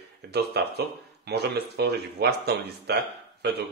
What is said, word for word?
dostawców, możemy stworzyć własną listę według